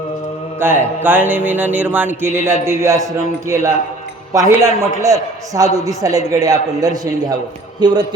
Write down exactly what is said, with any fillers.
काय काळनेमीनं निर्माण केलेला दिव्य आश्रम केला, पाहिला म्हटलं साधू दिसालेत गडे आपण दर्शन घ्यावं. ही वृत्ती